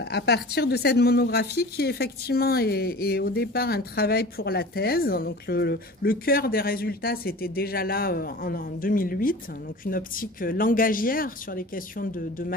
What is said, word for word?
À partir de cette monographie qui effectivement est, est au départ un travail pour la thèse, donc le, le cœur des résultats c'était déjà là en, en deux mille huit, donc une optique langagière sur les questions de, de